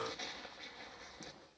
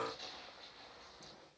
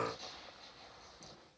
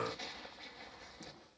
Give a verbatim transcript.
(no speech)